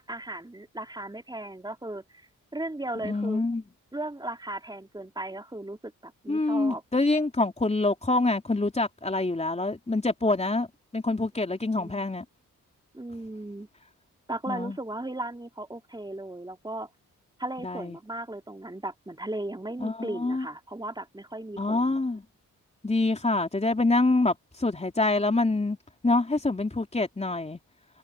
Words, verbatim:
อาหารราคาไม่แพง ก็คือเรื่องเดียวเลอืย คือม เรื่องราคาแพงเกินไป ก็คือรู้สึกแบบไอม่ชอม บ แล้วยิ่งของคุณ โลคัล ไง คุณรู้จักอะไรอยู่แล้ว แล้วมันเจ็บปวดนะ เป็นคนภูเก็ตแล้วกินของแพงเนี่ย อืม ตั๊กเเลยรู้สึาะ กว่า เฮ้ย ร้านนี้เขาโอเคเลย แล้วก็ทะเลไดสวย้ มาก ๆ เลยตรงนั้น แบบเหมือนทะเลยังไม่อ๋อ มีกลิ่นน่ะค่ะ เพราะว่าแบบไม่ค่อยมีอ๋อ คน ดีค่ะ จะได้ไปนั่งแบบสูดหายใจ แล้วมัน เนาะ ให้สมเป็นภูเก็ตหน่อย